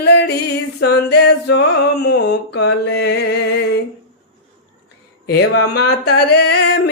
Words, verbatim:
લડી સંદેશો મોકલે એવા માતા રે